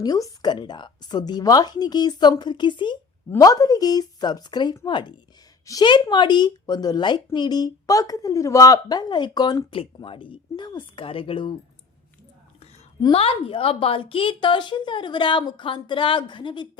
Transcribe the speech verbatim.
News Kannada ಸುದ್ದಿವಾಹಿನಿಗೆ ಸಂಪರ್ಕಿಸಿ. ಮೊದಲಿಗೆ subscribe ಮಾಡಿ, ಶೇರ್ ಮಾಡಿ, ಒಂದು ಲೈಕ್ ನೀಡಿ, ಪಕ್ಕದಲ್ಲಿರುವ ಬೆಲ್ ಐಕಾನ್ ಕ್ಲಿಕ್ ಮಾಡಿ. ನಮಸ್ಕಾರಗಳು. ಮಾನ್ಯ ಬಾಲ್ಕಿ ತಹಶೀಲ್ದಾರ್ ಅವರ ಮುಖಾಂತರ ಘನವಿತ್ತ